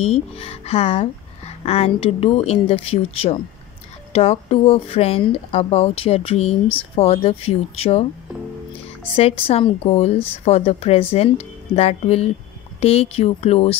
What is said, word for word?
we have and to do in the future. Talk to a friend about your dreams for the future. Set some goals for the present that will take you closer